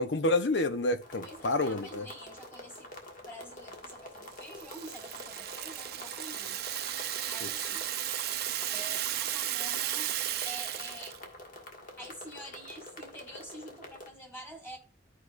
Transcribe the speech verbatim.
Com brasileiro, né? Parou, né? Eu já conheci brasileiro que só botava feijão, não sabe fazer feijão, não comia. Mas, é, a pamonha, é, é, as senhorinhas do interior se juntam pra fazer várias... É,